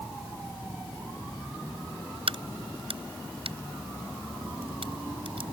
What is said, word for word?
(no speech)